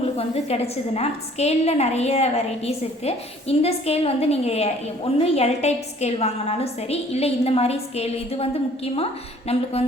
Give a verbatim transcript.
உங்களுக்கு வந்து கிடச்சிதுன்னா ஸ்கேலில் நிறைய வெரைட்டிஸ் இருக்குது. இந்த ஸ்கேல் வந்து நீங்கள் ஒன்று எல் டைப் ஸ்கேல் வாங்கினாலும் சரி, இல்லை இந்த மாதிரி ஸ்கேல். இது வந்து முக்கியமாக நம்மளுக்கு வந்து